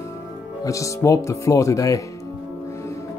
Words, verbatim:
I just mopped the floor today.